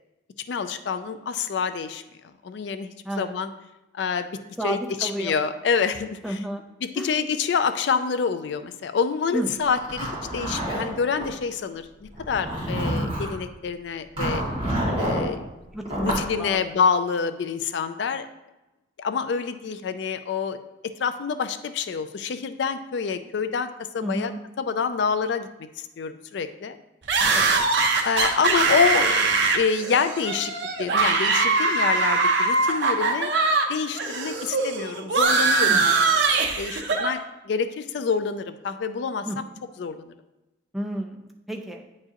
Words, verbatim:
İçme alışkanlığım asla değişmiyor. Onun yerine hiçbir He. zaman, eee, bitki çayı Sabit kalıyor. geçmiyor. Evet. Hı hı. Bitki çayı geçiyor, akşamları oluyor mesela. Onların Hımm. saatleri hiç değişmiyor. Hani, gören de şey sanır, ne kadar, eee, geleneklerine ve, eee, Rutinine rutinine bağlı. bağlı bir insan der. Ama öyle değil. Hani, o etrafımda başka bir şey olsun. Şehirden köye, köyden Hı kasabaya, hı. kasabadan dağlara gitmek istiyorum sürekli. Eee, ama o, eee, yer değişikliklerini, yani değiştirdiğim yerlerdeki rutinlerimi değiştirmek istemiyorum. Zorlanıyorum hatta. Değiştirmek gerekirse zorlanırım. Kahve Hıh. bulamazsam çok zorlanırım. Hımm. Peki.